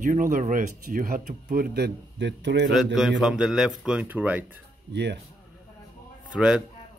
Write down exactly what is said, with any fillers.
You know the rest. You have to put the, the thread, thread on the going middle. From the left going to right. Yeah. Thread